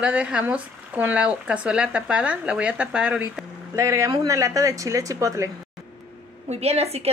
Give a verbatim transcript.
Ahora dejamos con la cazuela tapada, la voy a tapar ahorita. Le agregamos una lata de chile chipotle. Muy bien, así que